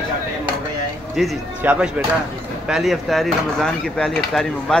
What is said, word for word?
जी जी शाबाश बेटा, पहली इफ्तारी रमज़ान की पहली इफ्तारी मुबारक।